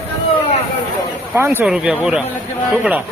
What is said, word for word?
પાંચસો રૂપિયા પૂરા ટુકડા.